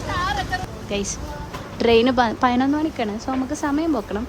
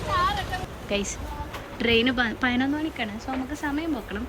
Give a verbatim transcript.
Guys train പതിനൊന്ന് മണിക്കാണ്. So നമുക്ക് സമയം വെക്കണം.